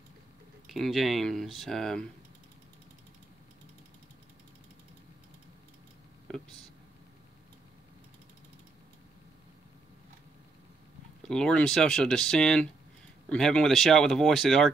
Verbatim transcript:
King James. Um, oops. The Lord himself shall descend from heaven with a shout, with the voice of the archangel.